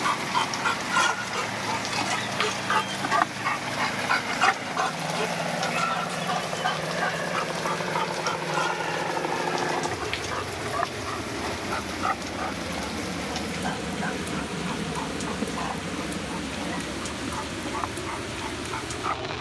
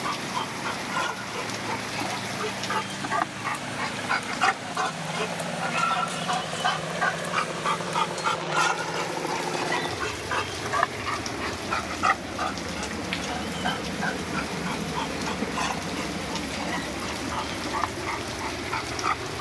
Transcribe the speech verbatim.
(no speech)